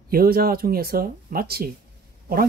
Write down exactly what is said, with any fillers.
여자 중에서 마치